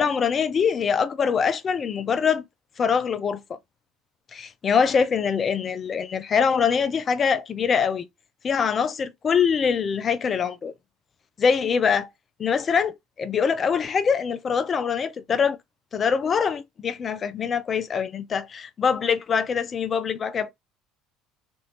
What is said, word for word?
العمرانية دي هي أكبر وأشمل من مجرد فراغ لغرفة. يعني هو شايف إن ال إن ال إن الحياة العمرانية دي حاجة كبيرة قوي، فيها عناصر كل الهيكل العمراني. زي إيه بقى؟ إن مثلا بيقولك أول حاجة إن الفراغات العمرانية بتتدرج تدرج هرمي، دي احنا فاهمينها كويس قوي، إن أنت بابليك بعد كده سيمي بابليك بعد كده